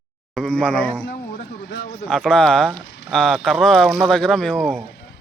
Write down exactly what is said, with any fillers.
మనం అక్కడ కర్ర ఉన్న దగ్గర మేము